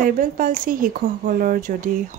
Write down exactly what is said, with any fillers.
tribal palsy শিশুসকলৰ যদি